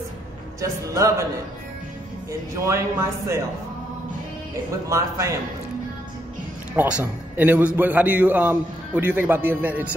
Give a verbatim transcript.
just loving it, enjoying myself and with my family. Awesome. And it was, how do you, um, what do you think about the event itself?